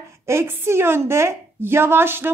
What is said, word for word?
eksi yönde yavaşlamış